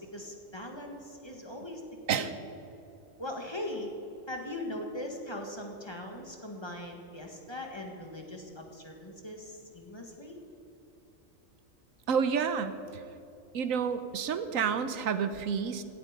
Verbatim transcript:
because balance is always the key. Well, hey, have you noticed how some towns combine fiesta and religious observances seamlessly? Oh, yeah. You know, some towns have a feast